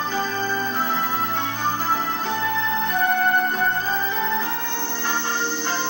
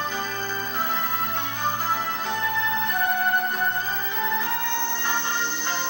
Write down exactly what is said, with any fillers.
(no speech)